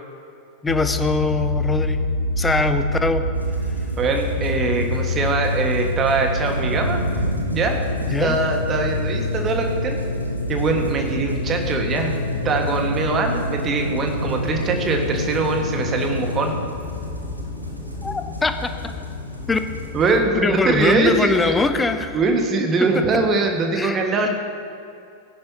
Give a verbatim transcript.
¿Qué pasó, Rodri? O sea, Gustavo. Bueno, eh, ¿cómo se llama? Eh, estaba echado en mi cama, ¿ya? ¿Ya? Estaba, estaba viendo Insta, toda la cuestión. Y bueno, me tiré un chacho, ¿ya? Estaba con medio mal, me tiré bueno, como tres chachos y el tercero, bueno, se me salió un mojón. Pero, bueno, pero ¿por dónde? ¿Por la boca? Bueno, sí, de verdad, weón, no tengo calor.